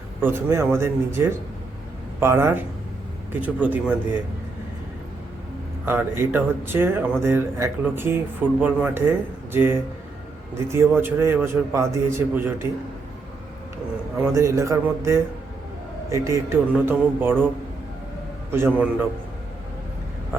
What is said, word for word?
প্রথমে আমাদের নিজের পাড়ার কিছু প্রতিমা দিয়ে, আর এটা হচ্ছে আমাদের একলক্ষী ফুটবল মাঠে যে দ্বিতীয় বছরে এবছর পা দিয়েছে পুজোটি। আমাদের এলাকার মধ্যে এটি একটি অন্যতম বড় পূজা মণ্ডপ।